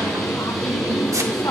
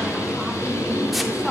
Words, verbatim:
(no speech)